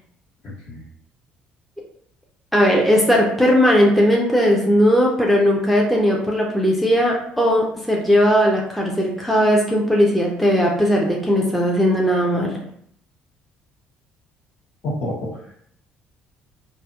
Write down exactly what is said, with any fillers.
Ok. A ver, estar permanentemente desnudo pero nunca detenido por la policía o ser llevado a la cárcel cada vez que un policía te vea a pesar de que no estás haciendo nada malo.